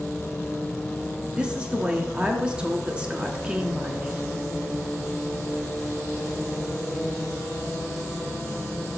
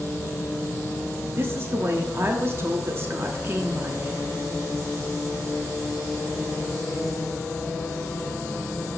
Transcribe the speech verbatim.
This is the way I was told that Scott gained life.